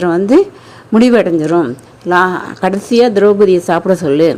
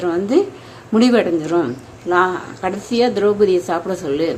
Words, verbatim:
வந்து முடிவடைஞ்சிரும். லா கடைசியாக திரௌபதியை சாப்பிட சொல்லு